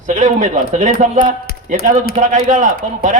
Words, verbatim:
सगळे उमेदवार सगळे समजा एखादा दुसरा काही गाळा पण बऱ्याच